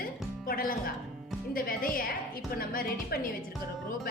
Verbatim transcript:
புடலங்காய். இந்த விதையை இப்போ நம்ம ரெடி பண்ணி வச்சிருக்கிறோம் க்ரோ